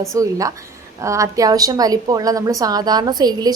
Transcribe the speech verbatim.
ഇല്ല. അത്യാവശ്യം വലിപ്പമുള്ള നമ്മൾ സാധാരണ സെയിൽ